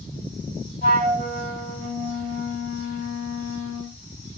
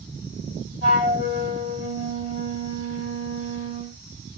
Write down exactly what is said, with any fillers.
(no speech)